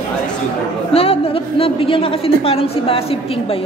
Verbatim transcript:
Na, na, nabigyan ka kasi ng parang si Massive King ba yun?